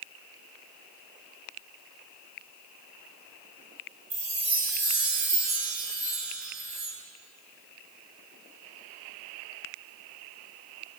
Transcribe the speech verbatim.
(no speech)